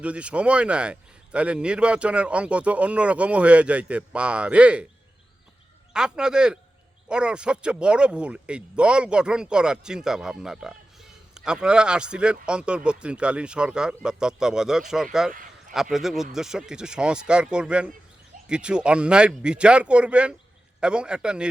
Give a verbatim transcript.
যদি সময় নেয় তাহলে নির্বাচনের অঙ্ক তো অন্যরকমও হয়ে যাইতে পারে। আপনাদের সবচেয়ে বড় ভুল এই দল গঠন করার চিন্তা ভাবনাটা। আপনারা আসছিলেন অন্তর্বর্তীকালীন সরকার বা তত্ত্বাবধায়ক সরকার, আপনাদের উদ্দেশ্য কিছু সংস্কার করবেন, কিছু অন্যায় বিচার করবেন এবং একটা